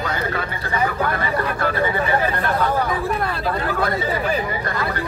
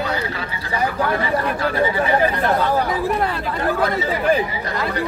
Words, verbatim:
साहेब